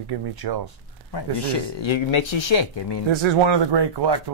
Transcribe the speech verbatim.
You give me chills. Right. This is, it makes you shake. I mean, this is one of the great collectibles.